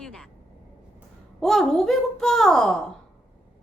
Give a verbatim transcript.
와 로빅 오빠